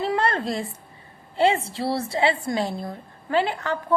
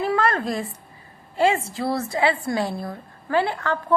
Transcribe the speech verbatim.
Animal waste is used as manure. मैंने आपको